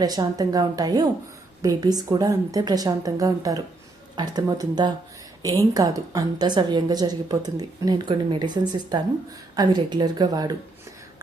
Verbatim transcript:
ప్రశాంతంగా ఉంటాయో బేబీస్ కూడా అంతే ప్రశాంతంగా ఉంటారు. అర్థమవుతుందా? ఏం కాదు, అంతా సవ్యంగా జరిగిపోతుంది. నేను కొన్ని మెడిసిన్స్ ఇస్తాను, అవి రెగ్యులర్గా వాడు.